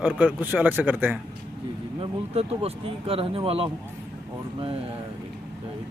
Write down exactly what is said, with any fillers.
और कर, कुछ अलग से करते हैं? जी जी, मैं मूलतः तो बस्ती का रहने वाला हूँ और मैं एक